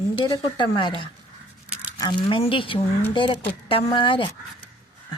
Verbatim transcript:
സുന്ദര കുട്ടന്മാരാ, അമ്മൻ്റെ സുന്ദര കുട്ടന്മാരാ.